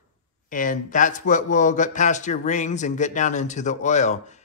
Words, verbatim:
And that's what will get past your rings and get down into the oil.